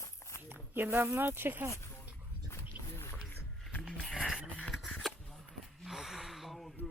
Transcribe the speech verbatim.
Yılanlar çıkar.